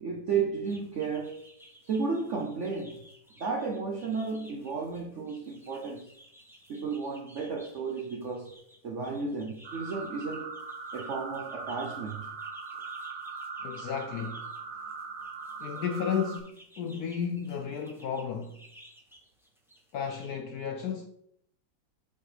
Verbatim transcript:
If they didn't care, they wouldn't complain. That emotional involvement proves importance. People want better stories because they value them. Criticism isn't a form of attachment. Exactly. Indifference would be the real problem. Passionate reactions